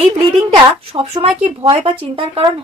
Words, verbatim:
এই ব্লিডিংটা সবসময় কি ভয় বা চিন্তার কারণ